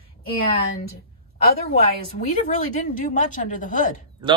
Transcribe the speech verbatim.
And otherwise, we really didn't do much under the hood. No.